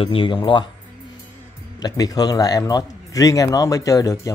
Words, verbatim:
được nhiều dòng loa, đặc biệt hơn là em nó riêng em nó mới chơi được dòng